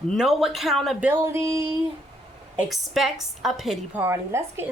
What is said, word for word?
No accountability, expects a pity party. Let's get